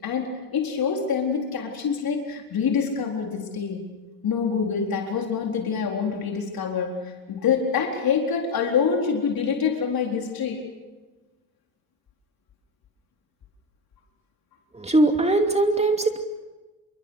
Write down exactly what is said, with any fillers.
And it shows them with captions like rediscover this day. No Google, that was not the day I want to rediscover. The, that haircut alone should be deleted from my history. True, and sometimes it